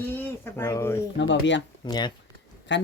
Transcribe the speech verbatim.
สบายดีน้องบ่าวเวียงยัง